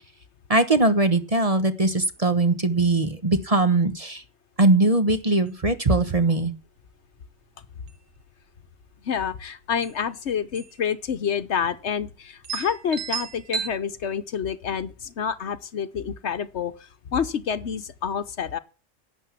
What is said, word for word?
I can already tell that this is going to be become a new weekly ritual for me. Yeah, I'm absolutely thrilled to hear that. And I have no doubt that your home is going to look and smell absolutely incredible once you get these all set up.